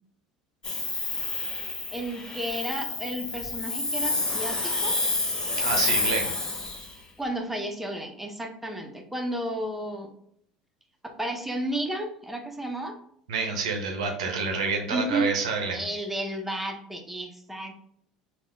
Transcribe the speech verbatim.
El que era, el personaje que era asiático. Ah, sí, Glenn. Cuando falleció Glenn, exactamente. Cuando apareció Negan, ¿era que se llamaba? Negan, sí, el del váter, le revienta la Ujú, cabeza a Glenn. el del bate, exacto.